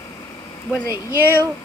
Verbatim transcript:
Was it you?